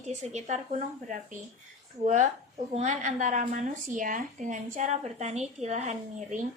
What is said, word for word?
di sekitar gunung berapi. Dua. Hubungan antara manusia dengan cara bertani di lahan miring